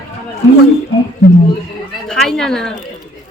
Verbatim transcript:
খাই না না